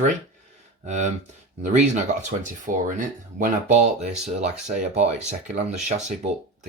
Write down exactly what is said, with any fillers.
three. Um, and the reason I got a twenty-four in it, when I bought this, uh, like I say, I bought it second hand, the chassis, but